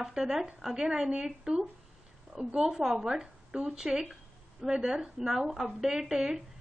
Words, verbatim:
After that again I need to go forward to check whether now updated